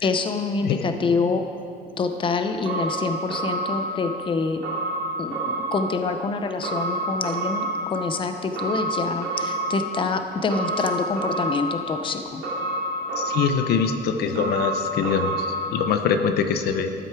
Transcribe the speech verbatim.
Es un Sí. indicativo total y en el cien por ciento de que, mm, continuar con una relación con alguien con esas actitudes ya te está demostrando comportamiento tóxico. Sí, es lo que he visto que es lo más que digamos, lo más frecuente que se ve.